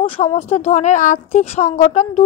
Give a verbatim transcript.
সমস্ত ধরনের আর্থিক সংগঠন